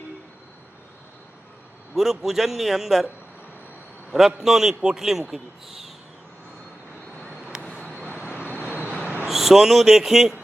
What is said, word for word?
ગુરુ પૂજનની અંદર રત્નોની પોટલી મૂકી દીધી. સોનું દેખી